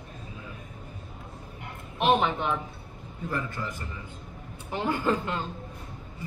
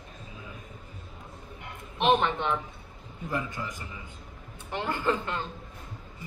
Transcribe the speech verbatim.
Oh my god. You gotta try some of this. Oh my god.